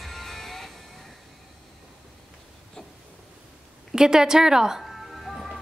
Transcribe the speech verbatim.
Get that turtle.